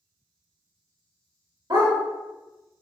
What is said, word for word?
(no speech)